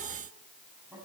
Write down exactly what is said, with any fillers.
(no speech)